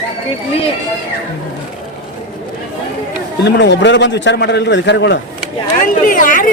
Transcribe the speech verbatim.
ಇನ್ನು ಒಬ್ಬರ ಬಂದು ವಿಚಾರ ಮಾಡಲ್ಲ ಅಧಿಕಾರಿಗಳು.